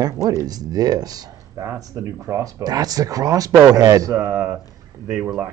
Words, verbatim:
What is this? That's the new crossbow. That's the crossbow head. Uh, they were lacking